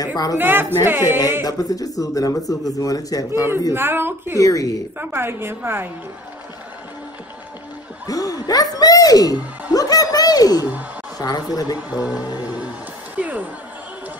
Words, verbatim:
Follow Snapchat. Snapchat at Double Citrus Soup, the number two, because we want to chat with all of you. Not on cue. Period. Somebody getting fired. That's me. Look at me. Shout out to the big boys. Cute.